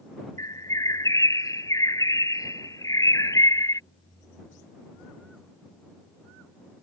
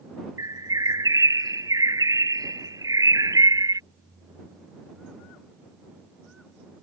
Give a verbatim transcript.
(no speech)